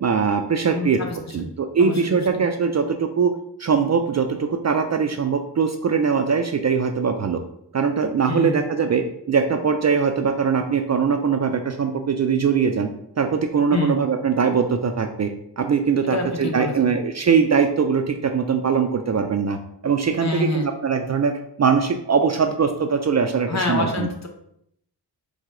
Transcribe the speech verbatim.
আ pressure create করছেন। তো এই অবশ্যই, বিষয়টাকে অবশ্যই। আসলে যতটুকু সম্ভব, যতটুকু তাড়াতাড়ি সম্ভব ক্লোজ করে নেওয়া যায় সেটাই হয়তোবা ভালো। কারণটা না হলে হুম। দেখা যাবে যে একটা পর্যায়ে হয়তোবা কারণ আপনি কোনো না কোনোভাবে একটা সম্পর্কে যদি জড়িয়ে যান, তার প্রতি কোনো না হুম। কোনোভাবে আপনার দায়বদ্ধতা থাকবে। আপনি কিন্তু এটা তার আপনি কাছে ঠিক দায় বলেছেন। অ্যা সেই দায়িত্বগুলো ঠিকঠাক মতন পালন করতে পারবেন না। এবং সেখান হ্যাঁ, থেকে হ্যাঁ। কিন্তু আপনার এক ধরনের মানসিক অবসাদগ্রস্ততা চলে আসার একটা হ্যাঁ, সম্ভাবনা। অশান্তি তো